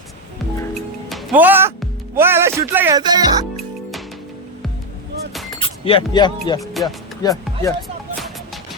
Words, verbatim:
बुवा बुवा याला शूटला घ्यायचंय का? या या या या या या